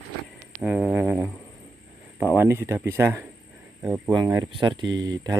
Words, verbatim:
eh, Pak Wani sudah bisa eh, buang air besar di dalam.